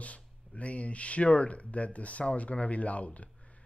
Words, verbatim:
they ensured that the sound is gonna be loud.